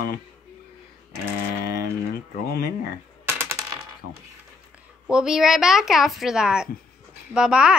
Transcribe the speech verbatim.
on them and throw them in there. So. We'll be right back after that. Bye-bye.